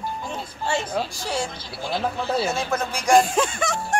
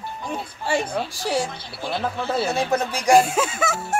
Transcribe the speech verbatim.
Ay, shit. Panganak mo tayo. Tanay pa nabigan.